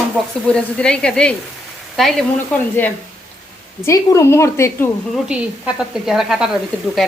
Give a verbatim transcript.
বক্সে বইরা যদি রাইখা দেই তাইলে মনে করেন যে যে কোনো মুহূর্তে একটু রুটি খাতার থেকে আর খাতাটার ভিতরে ঢুকায়